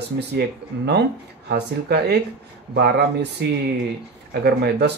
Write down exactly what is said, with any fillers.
दस में से एक नौ, हासिल का एक, बारह में से अगर मैं दस